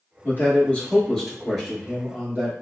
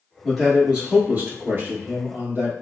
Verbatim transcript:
but that it was hopeless to question him on that